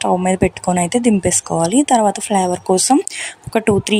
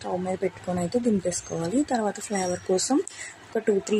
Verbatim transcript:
Stove మీద పెట్టుకొని అయితే దింపేసుకోవాలి. తర్వాత ఫ్లేవర్ కోసం ఒక టూ త్రీ